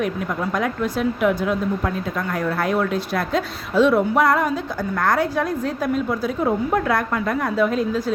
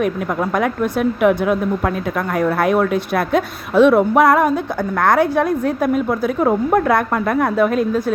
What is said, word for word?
Wait பண்ணி பார்க்கலாம். பல ட்விஸ்ட் டர்ன்ஸை வந்து மூவ் பண்ணிட்டு இருக்காங்க. ஹை ஒரு ஹை வோல்டேஜ் ட்ராக்கு. அதுவும் ரொம்ப நாளாக வந்து அந்த மேரேஜ்னாலே ஜீ தமிழ் பொறுத்த வரைக்கும் ரொம்ப ட்ராக் பண்ணுறாங்க. அந்த வகையில் இந்த